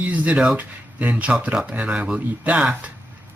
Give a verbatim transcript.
squeezed it out, then chopped it up, and I will eat that